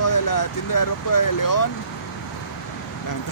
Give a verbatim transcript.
De la tienda de ropa de León.